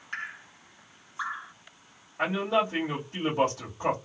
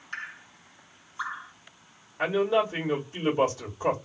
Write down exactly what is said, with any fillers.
I know nothing of filibuster cut.